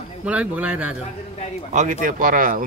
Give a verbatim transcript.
मलाई भोक लागिरहेछ अघि त्यो पर